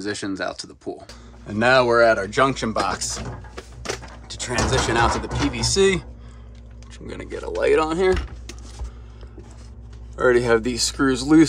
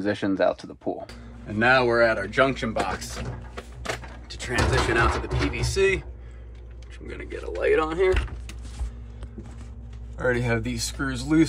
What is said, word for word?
Transitions out to the pool. And now we're at our junction box to transition out to the P V C, which I'm gonna get a light on here. I already have these screws loose.